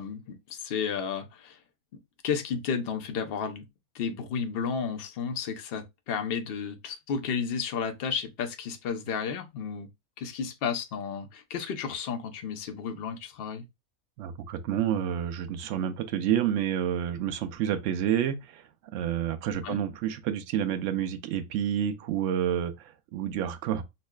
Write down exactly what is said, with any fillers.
C'est, heu, qu'est-ce qui t'aide dans le fait d'avoir des bruits blancs en fond? C'est que ça te permet de te focaliser sur la tâche et pas ce qui se passe derrière? Ou qu'est-ce qui se passe dans qu'est-ce que tu ressens quand tu mets ces bruits blancs et que tu travailles? Bah, concrètement, heu, je ne saurais même pas te dire, mais heu, je me sens plus apaisé. Heu, après je vais pas Ouais. non plus je suis pas du style à mettre de la musique épique ou heu, ou du hardcore.